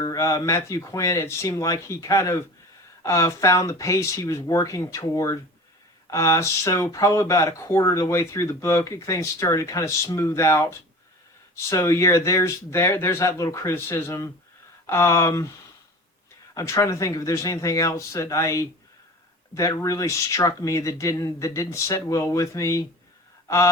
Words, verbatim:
uh, Matthew Quinn, it seemed like he kind of uh, found the pace he was working toward. Uh, so probably about a quarter of the way through the book, things started to kind of smooth out. So yeah, there's there there's that little criticism. Um, I'm trying to think if there's anything else that I that really struck me that didn't that didn't sit well with me.